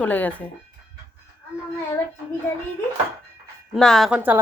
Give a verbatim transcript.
চলে গেছে। না এখন চালা